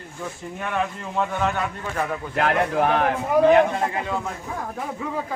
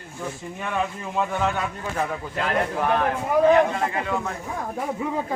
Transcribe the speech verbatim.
जो सीनियर आदमी उम्र दराज आदमी को ज्यादा कुछ